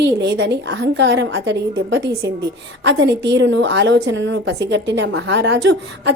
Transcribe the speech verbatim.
లేదని అహంకారం అతడి దెబ్బతీసింది. అతని తీరును ఆలోచనను పసిగట్టిన మహారాజు